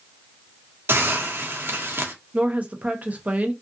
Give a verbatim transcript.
Nor has the practice by any